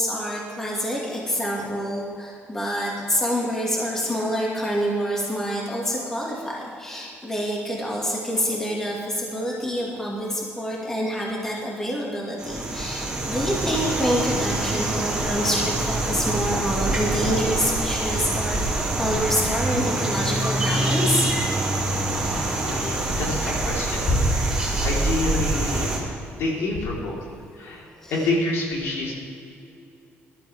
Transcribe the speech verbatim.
are classic example, but some birds or smaller carnivores might also qualify. They could also consider the feasibility of public support and habitat availability. Do you think reintroduction programs should focus more on endangered species or on restoring ecological balance? That's a good question. Ideally, they aim for both. Endangered species